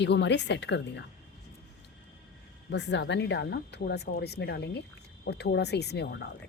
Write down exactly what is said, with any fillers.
को हमारे सेट कर देगा। बस ज़्यादा नहीं डालना, थोड़ा सा और इसमें डालेंगे और थोड़ा सा इसमें और डाल देंगे।